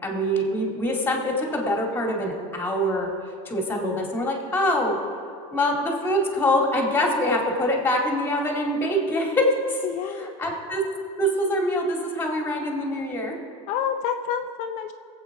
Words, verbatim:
And we we we assemb it took the better part of an hour to assemble this, and we're like, "Oh, well, the food's cold. I guess we have to put it back in the oven and bake it." Yeah. And this this was our meal. This is how we rang in the new year. Oh, that sounds so much